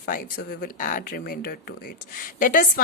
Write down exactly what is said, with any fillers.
five. So we will add remainder to it. Let us find